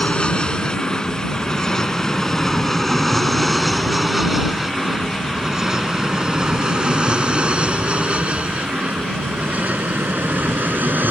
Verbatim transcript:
(no speech)